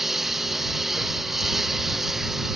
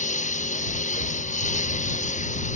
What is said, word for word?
(no speech)